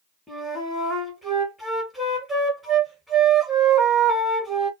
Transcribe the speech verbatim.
(no speech)